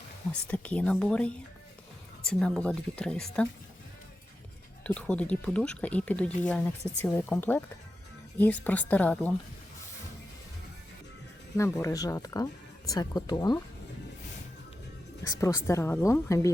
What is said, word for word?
Ось такі набори є. Ціна була дві тисячі триста. Тут ходить і подушка, і підодіяльник. Це цілий комплект. І з простирадлом. Набори жатка. Це котон з простирадлом.